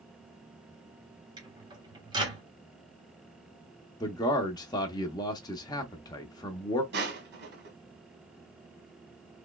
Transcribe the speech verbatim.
The guards thought he had lost his hapatite from warp.